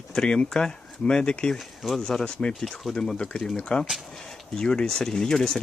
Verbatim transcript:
Підтримка медиків. От зараз ми підходимо до керівника Юлії Сергіївни. Юлія Сергіївна,